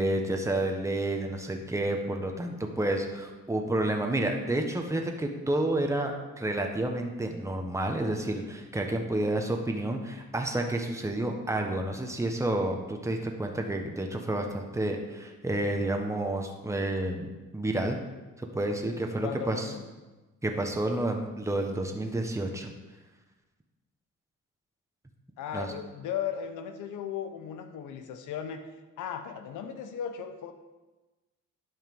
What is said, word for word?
ya sea de ley, de no sé qué, por lo tanto, pues hubo problema. Mira, de hecho, fíjate que todo era relativamente normal, es decir, cada quien podía dar su opinión hasta que sucedió algo. No sé si eso tú te diste cuenta que de hecho fue bastante, eh, digamos, eh, viral, se puede decir, que fue lo que pasó, que pasó lo, lo del dos mil dieciocho. No Ah, sé. yo, debe haber- en dos mil dieciocho hubo como unas movilizaciones. Ah, espérate, en dos mil dieciocho fue,